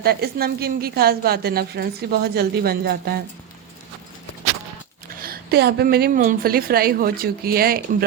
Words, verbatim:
इस नमकीन की खास बात है ना फ्रेंड्स कि बहुत जल्दी बन जाता है। तो यहाँ पे मेरी मूंगफली फ्राई हो चुकी है।